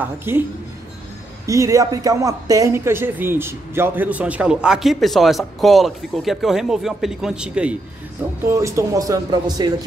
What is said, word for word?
Aqui. E irei aplicar uma térmica G vinte de alta redução de calor. Aqui, pessoal, essa cola que ficou aqui é porque eu removi uma película antiga aí. Então, tô, estou mostrando para vocês aqui